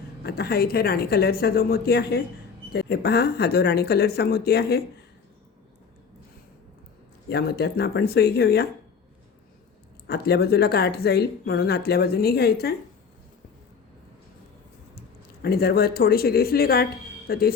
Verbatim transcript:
आता हा इथे राणी कलरचा जो मोती आहे, हे पहा, हा जो राणी कलरचा मोती आहे, या मोत्यातनं आपण सुई घेऊया. आतल्या बाजूला गाठ जाईल म्हणून आतल्या बाजूनी घ्यायचं आहे. आणि जर वर थोडीशी दिसली गाठ तर ती